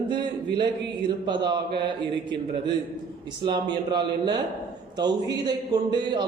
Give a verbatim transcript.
விலகி இருப்பதாக இருக்கின்றது. இஸ்லாம் என்றால் என்ன? தௌஹீதை கொண்டு